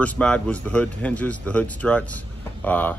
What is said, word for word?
First mod was the hood hinges, the hood struts. Uh,